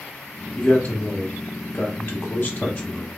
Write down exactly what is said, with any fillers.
You have to know that the coach taught you